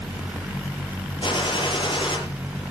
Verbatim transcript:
(no speech)